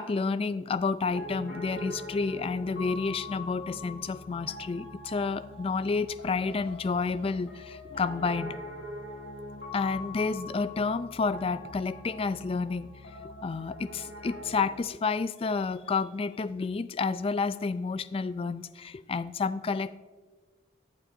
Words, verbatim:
learning about item, their history, and the variation about a sense of mastery. It's a knowledge, pride, and enjoyable combined. And there's a term for that, collecting as learning. Uh, it's it satisfies the cognitive needs as well as the emotional ones, and some collect